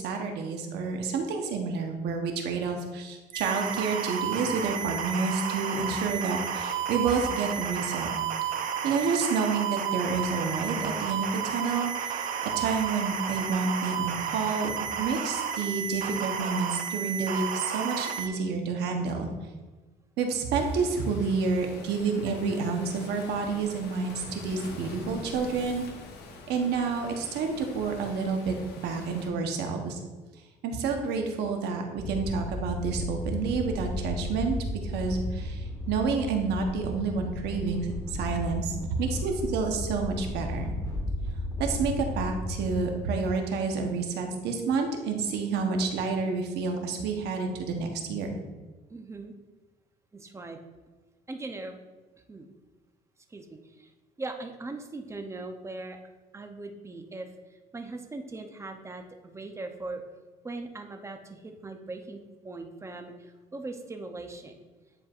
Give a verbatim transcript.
Saturdays or something similar where we trade off childcare duties with our partners to ensure that we both get a reset. You know, just knowing that there is a light at the end of the tunnel, a time when they won't be on call, makes the difficult moments during the week so much easier to handle. We've spent this whole year giving every ounce of our bodies and minds to these beautiful children, and now it's time to pour a little bit back into ourselves. I'm so grateful that we can talk about this openly without judgment because knowing I'm not the only one craving silence makes me feel so much better. Let's make a pact to prioritize our resets this month and see how much lighter we feel as we head into the next year. Hmm. That's right. And you know, excuse me. Yeah, I honestly don't know where I would be if my husband didn't have that radar for when I'm about to hit my breaking point from overstimulation.